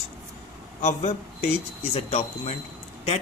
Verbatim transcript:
A web page is a document that